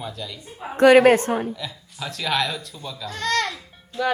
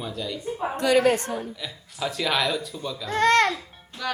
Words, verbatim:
મજા આવી ઘરે બેસવાની. હજી આવ્યો છું બકા.